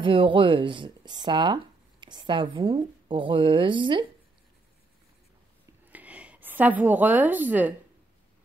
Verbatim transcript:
savoureuse, ça, savoureuse, savoureuse,